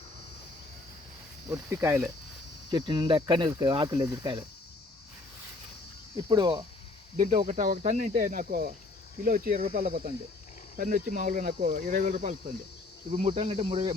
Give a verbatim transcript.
ఒట్టికాయలు చెట్టు నిండా ఎక్కడనే ఆకులు ఎదురుకాయలు. ఇప్పుడు దీంట్లో ఒక ఒక టన్ను అంటే నాకు కిలో వచ్చి ఇరవై రూపాయలు పోతుంది. టన్ను వచ్చి మామూలుగా నాకు ఇరవై వేల రూపాయలు వస్తుంది. ఇప్పుడు మూడు టన్నులు అంటే మూడు